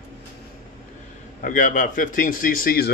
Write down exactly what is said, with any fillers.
I've got about fifteen cc's of